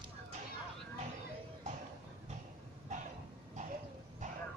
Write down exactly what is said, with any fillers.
(no speech)